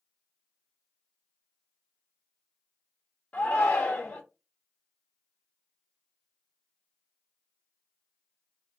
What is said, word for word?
(no speech)